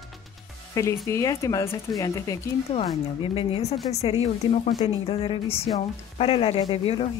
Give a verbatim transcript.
Feliz día, estimados estudiantes de quinto año. Bienvenidos al tercer y último contenido de revisión para el área de biología.